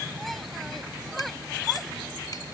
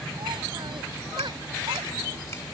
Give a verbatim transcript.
(no speech)